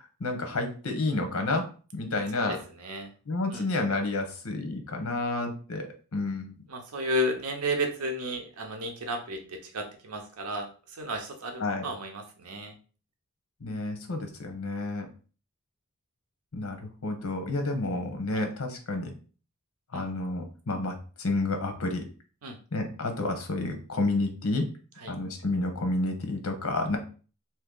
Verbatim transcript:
なんか入っていいのかなみたいそうでなすね。気持ちにはうん。なりやすいかなって、うん。ま、そういう年齢別に、あの、人気のアプリって違ってきますから、そういうのは一つあるはい。とは思いますね。ね、そうですよね。なるほど。いやでもはい。ね、確かに、うん。あの、ま、マッチングアプリ、うん。ね、あとはそういうコミュニティ、はい。あの、趣味のコミュニティとか、な